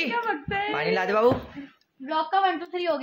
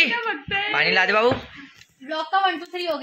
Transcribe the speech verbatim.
पानी ला दे बाबू। ब्लॉग का one two three हो गया।